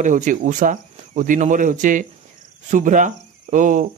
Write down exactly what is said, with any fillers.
होचे उषा और तीन नंबर होचे शुभ्रा और